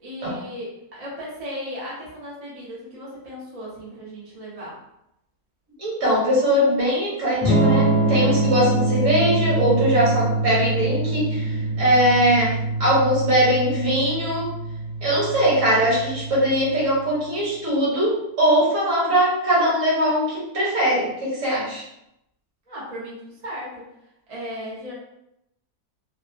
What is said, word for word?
E eu pensei, a questão das bebidas, o que você pensou assim pra gente levar? Então, pessoa bem eclético, né? Tem uns que gostam de cerveja, outros já só bebem drink, é, alguns bebem vinho. Eu não sei, cara. Eu acho que a gente poderia pegar um pouquinho de tudo ou falar pra cada um levar o que prefere. O que que você acha? Ah, por mim tudo certo. É,